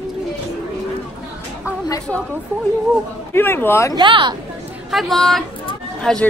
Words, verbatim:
I'm a sucker for you. You made vlog? Yeah. Hi vlog. How's your